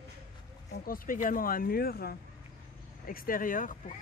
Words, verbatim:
On construit également un mur extérieur pour